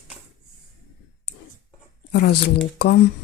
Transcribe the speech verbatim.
Разлука.